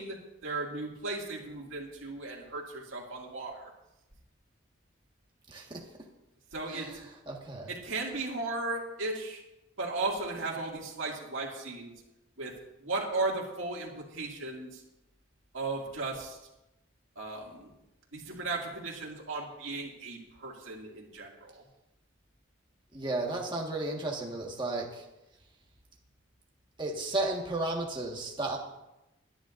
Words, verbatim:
their new place they've moved into and hurts herself on the water. So it's okay. It can be horror-ish, but also it has all these slice of life scenes with what are the full implications of just um, these supernatural conditions on being a person in general. Yeah, that sounds really interesting. That it's like it's setting parameters that